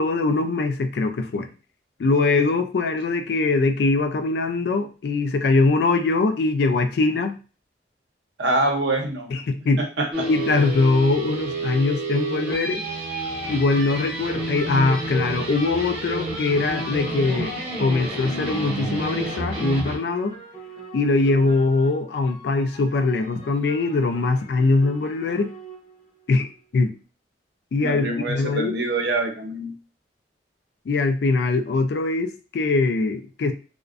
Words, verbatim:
luego de unos meses, creo que fue. Luego fue algo de que, de que iba caminando y se cayó en un hoyo y llegó a China Ah, bueno. y tardó unos años en volver. Igual no recuerdo. eh, ah, claro, hubo otro que era de que comenzó a hacer muchísima brisa y un tornado y lo llevó a un país súper lejos también y duró más años en volver. Y No, al yo me hubiese final, rendido ya de camino. y al final otro es que, que